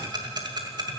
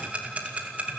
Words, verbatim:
(no speech)